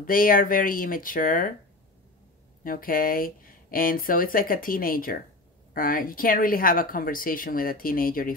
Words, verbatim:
they are very immature, okay? And so it's like a teenager, right? You can't really have a conversation with a teenager if